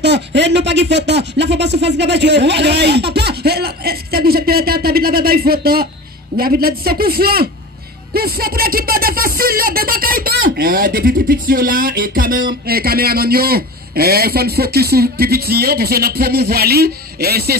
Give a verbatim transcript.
Et non pas qui photo, la fois passe face gabache. Papa, t'as dit t'as mis la baba photo. Oui, avec la discussion coup franc. Coup franc pour l'équipe de facile là de Bakaïban. Euh depuis Pipitio là et caméra caméraman yo, euh faut focus sur Pipitio parce qu'on a promouvoir lui et c'est